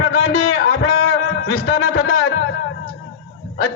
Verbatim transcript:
પ્રકારની આપણા વિસ્તારના થતા